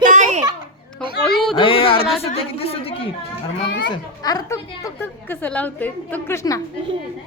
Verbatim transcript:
काय अर्ध सुद्धा किती सुद्धा की अरे मग कसं अरे तो तो कसं लावतोय तो कृष्णा